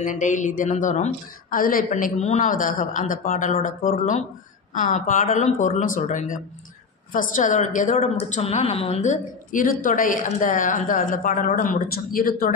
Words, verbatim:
Daily தினந்தோறும். அதில் இப்போ இன்றைக்கி மூணாவதாக அந்த பாடலோட பொருளும் பாடலும் பொருளும் சொல்கிறேங்க. ஃபஸ்ட்டு அதோட எதோட முடித்தோம்னா நம்ம வந்து இருத்தொடை அந்த அந்த அந்த பாடலோட முடித்தோம். இருத்தொடை